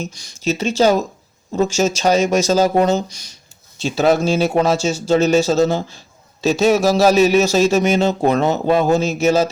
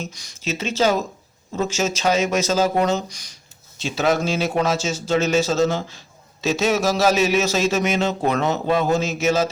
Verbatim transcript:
चित्रीच्या वृक्ष छाये बैसला कोण, चित्राग्नीने कोणाचे जळिले सदन, तेथे गंगा लिहिले सहित मीन, कोण वाहोनी गेला